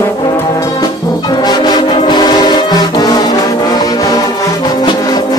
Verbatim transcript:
(no speech)